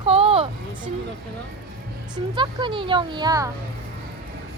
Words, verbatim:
커. 진, 진짜 큰 인형이야.